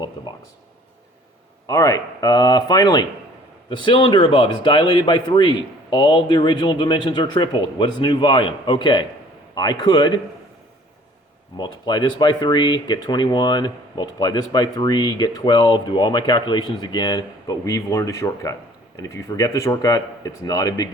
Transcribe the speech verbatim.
up the box. All right, uh, finally, the cylinder above is dilated by three. All the original dimensions are tripled. What is the new volume? Okay, I could multiply this by three, get twenty-one, multiply this by three, get twelve, do all my calculations again, but we've learned a shortcut. And if you forget the shortcut, it's not a big deal.